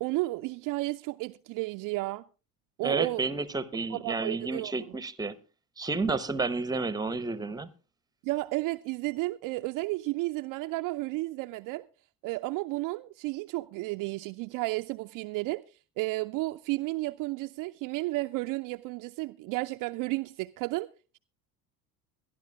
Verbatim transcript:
Onu hikayesi çok etkileyici ya. O, Evet, o beni de çok il- bana yani ilgimi bayılıyorum. çekmişti. Kim nasıl, ben izlemedim, onu izledin mi? Ya evet izledim. Ee, özellikle Him'i izledim. Ben de galiba Hör'ü izlemedim. Ee, ama bunun şeyi çok e, değişik. Hikayesi bu filmlerin. Ee, bu filmin yapımcısı Him'in ve Hör'ün yapımcısı gerçekten Hör'ünkisi kadın.